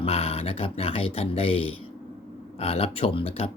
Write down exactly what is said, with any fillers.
มานะครับนะให้ท่านได้รับชมนะครับ